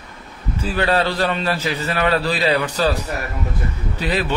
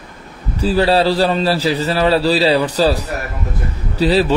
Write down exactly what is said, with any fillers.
তুই বেটা রোজা রমজান শেষ হয়েছে না বেটা দইরা পড়ছস তুই